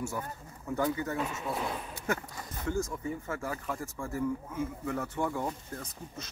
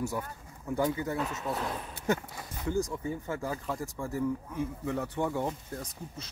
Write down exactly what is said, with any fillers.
Saft. Und dann geht der ganze Spaß weiter. Fülle ist auf jeden Fall da, gerade jetzt bei dem Müller-Thurgau, der ist gut beschrieben.